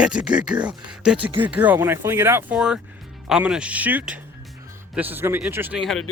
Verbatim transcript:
That's a good girl. That's a good girl. When I fling it out for her, I'm gonna shoot. This is gonna be interesting how to do